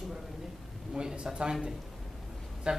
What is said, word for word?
Muy exactamente.